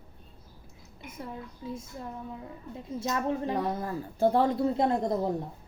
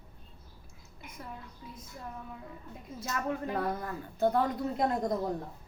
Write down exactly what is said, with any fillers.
sir please sir আমার দেখেন যা বলবেন না না না তো তাহলে তুমি কেন এই কথা বললা